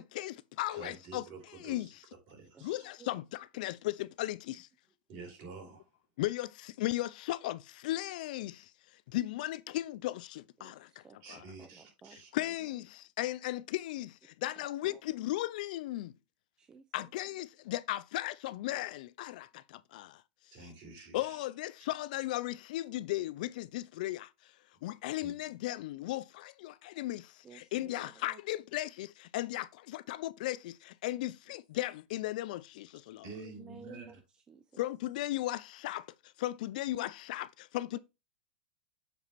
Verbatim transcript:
against powers of age, rulers of darkness, principalities. Yes, Lord. May your may your sword slay demonic kingdomship, Jesus. queens and, and kings that are wicked ruling against the affairs of men. Thank you, Jesus. Oh, this sword that you have received today, which is this prayer, we eliminate them. We'll find your enemies in their hiding places and their comfortable places and defeat them in the name of Jesus, Lord. Amen. From today you are sharp. From today you are sharp. From today.